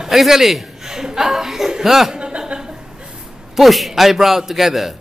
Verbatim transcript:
Lagi sekali. Ha. Push eyebrow together.